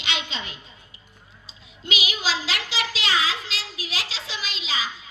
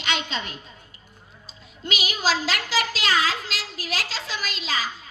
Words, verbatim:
ऐकावे. मी वंदन करते आज ज्ञान दिव्याच्या समयीला.